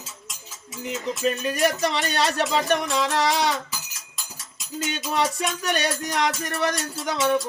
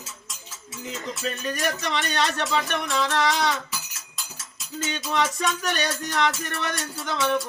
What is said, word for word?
నీకు పెళ్లి చేస్తామని ఆశపడ్డాము నానా నీకు అక్షంతలేసి ఆశీర్వదించుదామనుకో